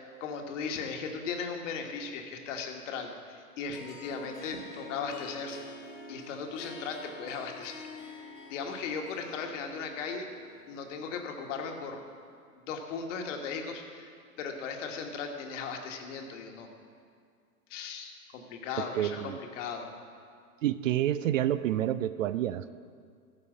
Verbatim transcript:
como tú dices, es que tú tienes un beneficio y es que estás central y definitivamente toca abastecerse, y estando tú central te puedes abastecer. Digamos que yo, por estar al final de una calle, no tengo que preocuparme por dos puntos estratégicos, pero tú al estar central tienes abastecimiento. Y yo no. Complicado, okay. Eso es complicado. ¿Y qué sería lo primero que tú harías